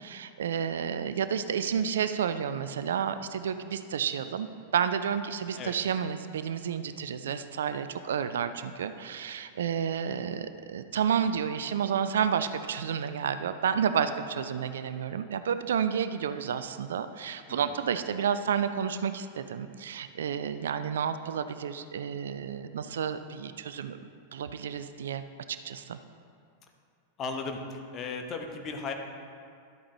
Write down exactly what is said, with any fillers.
Eee, ya da, işte, eşim bir şey söylüyor mesela, işte, diyor ki biz taşıyalım. Ben de diyorum ki, işte, biz Evet. taşıyamayız, belimizi incitiriz vs. çok ağırlar çünkü. Eee, tamam diyor eşim, o zaman sen başka bir çözümle gel diyor. Ben de başka bir çözümle gelemiyorum. Ya, böyle bir döngüye giriyoruz aslında. Bu noktada, işte, biraz seninle konuşmak istedim. Eee, yani, ne yapılabilir, eee, nasıl bir çözüm bulabiliriz diye açıkçası. Anladım. Eee, tabii ki bir hay